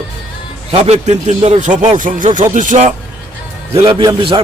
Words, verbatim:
সাবেক তিন তিনবারের সফল সংসদ সদস্য, জেলা বিএনপি